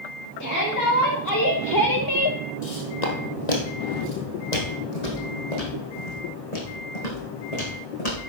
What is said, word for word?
ten dollars? Are you kidding me?